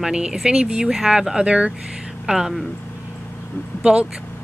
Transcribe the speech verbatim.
money. If any of you have other um, bulk